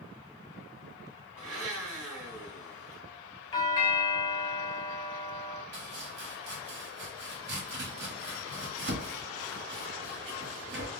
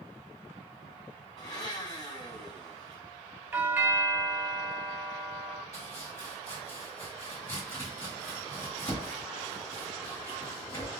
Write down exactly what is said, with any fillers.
(no speech)